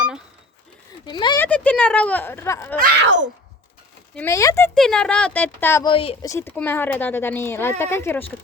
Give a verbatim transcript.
Niin me jätettiin nää rauho... Ra- niin me jätettiin nää raot, että voi... Sitten kun me harjataan tätä, niin laittaa kaikki roskat